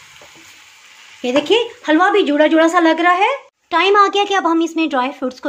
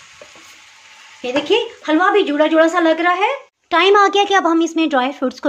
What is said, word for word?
ये देखिए हलवा भी जुड़ा जुड़ा सा लग रहा है। टाइम आ गया कि अब हम इसमें ड्राई फ्रूट्स को